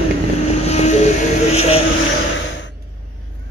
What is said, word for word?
Shot.